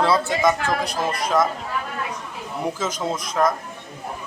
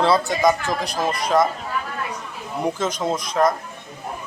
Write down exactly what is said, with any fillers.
মনে হচ্ছে তার চোখে সমস্যা, মুখেও সমস্যা।